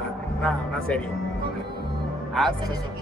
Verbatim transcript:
Una, una serie. Ah, sí.